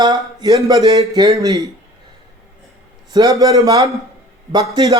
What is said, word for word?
என்பதே கேள்வி. சிவபெருமான் பக்திதான்